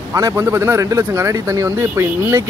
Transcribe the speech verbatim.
ஆனால் இப்போ வந்து பார்த்தீங்கன்னா ரெண்டு லட்சம் கனஅடி தண்ணி வந்து இப்போ இன்னைக்கு